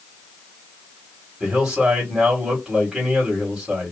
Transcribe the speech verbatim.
The hillside now looked like any other hillside.